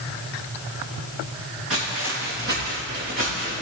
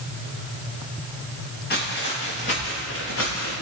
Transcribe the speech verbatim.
(no speech)